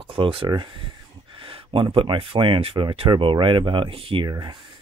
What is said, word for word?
closer. I want to put my flange for my turbo right about here.